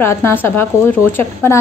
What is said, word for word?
प्रार्थना सभा को रोचक बना